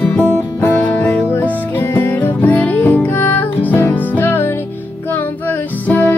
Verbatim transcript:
I was scared of pretty girls and started conversation.